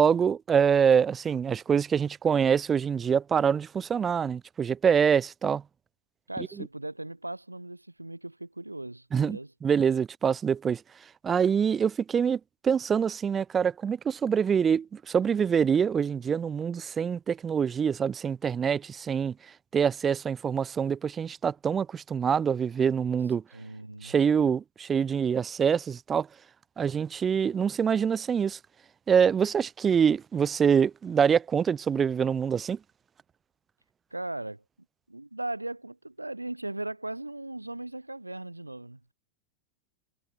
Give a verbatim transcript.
Logo, é, assim, as coisas que a gente conhece hoje em dia pararam de funcionar, né? Tipo G P S e tal. Cara, se você E puder, até me passa o nome desse filme aí que eu fiquei curioso, beleza? beleza, eu te passo depois. Aí eu fiquei me pensando assim, né, cara, como é que eu sobreviveria, sobreviveria hoje em dia num mundo sem tecnologia, sabe? Sem internet, sem ter acesso à informação, depois que a gente está tão acostumado a viver num mundo Hum, cheio, cheio de acessos e tal, a gente não se imagina sem isso. É, você acha que você daria conta de sobreviver num mundo assim? Cara, daria quanto daria, a gente ia virar quase uns homens da caverna de novo, né?